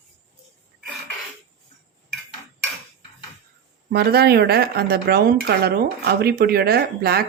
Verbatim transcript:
மருதாணியோட அந்த ப்ரௌன் கலரும் அவுரி பொடியோட பிளாக்